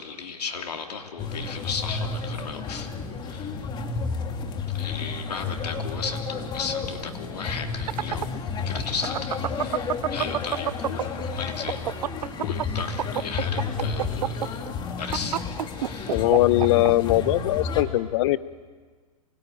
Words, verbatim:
اللي شايله على ظهره وبيلف بالصحراء من غير ما يقف. المعبد ده جواه صندوق، الصندوق ده جواه حاجة لو كريتوس خدها هيقدر يكون ملك زيه ويقدر يحارب أريس. هو الموضوع ده أصلا كان في أنهي